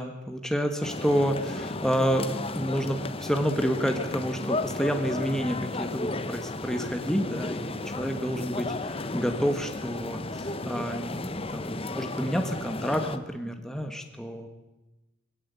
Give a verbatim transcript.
Получается, что, а, нужно всё равно привыкать к тому, что постоянные изменения какие-то будут проис происходить, да, и человек должен быть готов, что, а, там может поменяться контракт, например, да, что